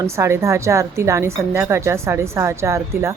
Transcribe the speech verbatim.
साडेदहाच्या आरतीला आणि संध्याकाळच्या साडेसहाच्या आरतीला